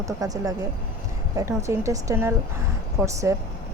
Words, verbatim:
কত কাজে লাগে। এটা হচ্ছে ইন্টেস্টাইনাল ফরসেপ।